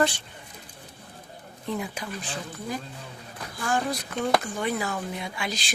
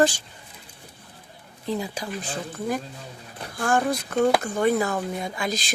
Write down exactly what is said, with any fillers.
این هم تموم شد کنه. هر روز که گلوی نو میاد.